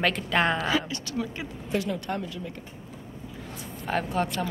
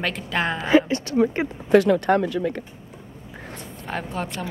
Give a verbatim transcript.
Make it time. Jamaica. There's no time in Jamaica. It's five o'clock somewhere.